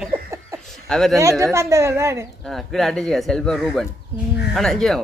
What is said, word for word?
அவர் தான் கீழே அடிச்சு செல்வ ரூபன் ஆனா இங்கே